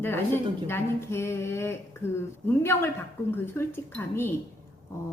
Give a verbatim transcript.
나는, 나는 걔의 그 운명을 바꾼 그 솔직함이 어,